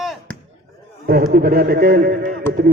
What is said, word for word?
बहुत ही बढ़िया टेकल।